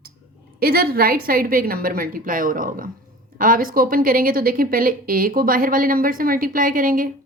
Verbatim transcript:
इधर right side पे एक नंबर मल्टीप्लाई हो रहा होगा। अब आप इसको ओपन करेंगे तो देखें, पहले ए को बाहर वाले नंबर से मल्टीप्लाई करेंगे,